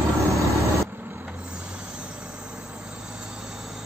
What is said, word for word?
(no speech)